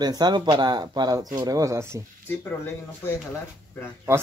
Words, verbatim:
pensarlo para, para su negocio, así. Sí, pero Levi no puede jalar. Espera.